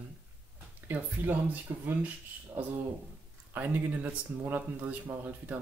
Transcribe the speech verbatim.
Ja, viele haben sich gewünscht, also einige in den letzten Monaten, dass ich mal halt wieder